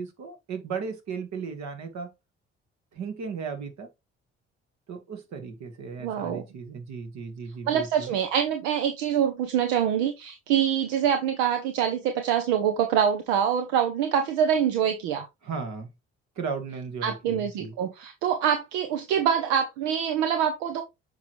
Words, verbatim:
इसको एक बड़े स्केल पे ले जाने का थिंकिंग है अभी तक, तो उस तरीके से है सारी वाओ! चीज़ें। जी, जी, जी, जी, मतलब सच बिल्कुल। में एंड मैं एक चीज़ और पूछना चाहूँगी कि जैसे आपने कहा कि चालीस से पचास लोगों का क्राउड था और क्राउड ने काफ़ी ज़्यादा एन्जॉय किया। हाँ, क्राउड ने एन्जॉय आपके किया। म्यूज़िक जी। को। तो आपके उसके बाद आपने मतलब आपको तो